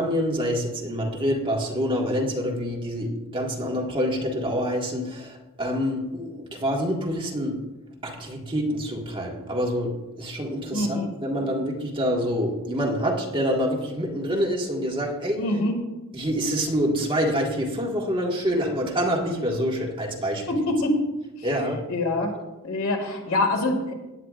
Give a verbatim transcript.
sei es jetzt in Madrid, Barcelona, Valencia oder wie diese ganzen anderen tollen Städte da auch heißen, ähm, quasi eine Touristenaktivitäten zu treiben. Aber so ist schon interessant, mhm. wenn man dann wirklich da so jemanden hat, der dann da wirklich mittendrin ist und dir sagt, ey, mhm. hier ist es nur zwei, drei, vier, fünf Wochen lang schön, aber danach nicht mehr so schön, als Beispiel jetzt. ja. ja. Ja, ja, also